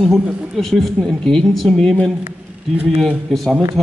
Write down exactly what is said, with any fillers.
hundert Unterschriften entgegenzunehmen, die wir gesammelt haben.